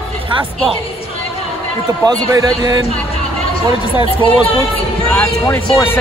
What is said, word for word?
pass ball with the buzzer beat at the end. What did you say the score was, Brooks? Uh, twenty-four